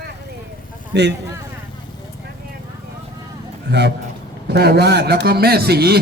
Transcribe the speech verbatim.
นี่ครับพ่อวาดแล้วก็แม่สี